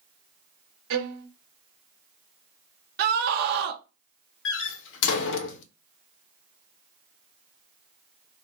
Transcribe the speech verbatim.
(no speech)